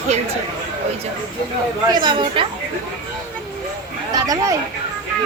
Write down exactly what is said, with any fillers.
খেলছে ওই জন্য। কে বাবা ওটা? দাদা ভাই?